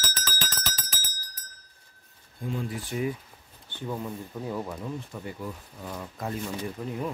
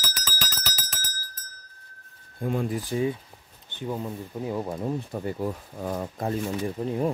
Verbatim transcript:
यो मन्दिर चाहिँ शिव मन्दिर पनि हो भनौँ, तपाईँको काली मन्दिर पनि हो।